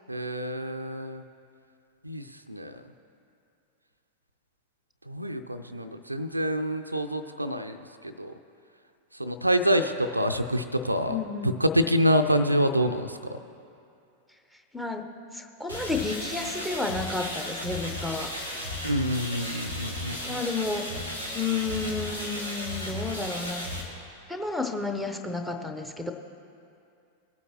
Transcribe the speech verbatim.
えー、いいっすね。どういう感じなのか全然想像つかないんですけど、その滞在費とか食費とか、うんうん、物価的な感じはどうなんですか？まあそこまで激安ではなかったですね、物価は。うんまあでもうーんどうだろうな、食べ物はそんなに安くなかったんですけど、